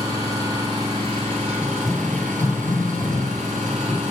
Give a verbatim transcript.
(no speech)